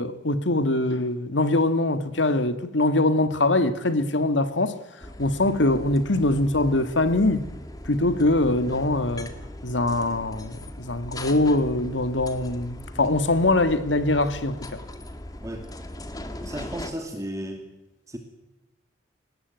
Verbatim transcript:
autour de l'environnement, en tout cas, euh, tout l'environnement de travail est très différent de la France. On sent qu'on est plus dans une sorte de famille plutôt que euh, dans euh, un, un gros... euh, dans, dans- Enfin, on sent moins la, hi- la hiérarchie, en tout cas. Ouais. Ça, je pense que ça, c'est c'est